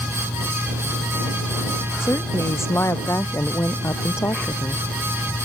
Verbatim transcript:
Certainly, he smiled back and went up and talked to her.